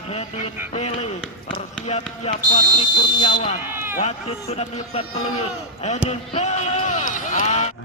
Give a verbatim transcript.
Hedin Tele, bersiap-siap Patri Kurniawan, wasit sudah menyiapkan peluit. Hedin Tele.